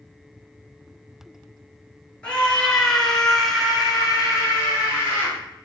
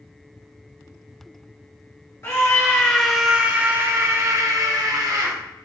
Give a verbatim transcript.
(no speech)